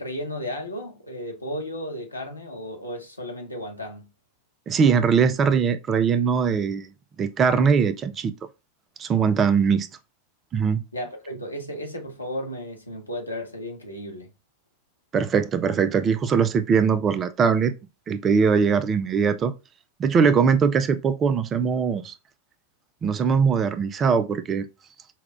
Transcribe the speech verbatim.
relleno de algo? Eh, ¿de pollo, de carne o, o es solamente guantán? Sí, en realidad está relle- relleno de, de carne y de chanchito. Es un guantán mixto. Ujú. Ya, perfecto. Ese, ese por favor, me, si me puede traer, sería increíble. Perfecto, perfecto. Aquí justo lo estoy pidiendo por la tablet. El pedido va a llegar de inmediato. De hecho, le comento que hace poco nos hemos, nos hemos modernizado porque